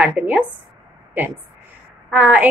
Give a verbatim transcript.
continuous tense. Uh,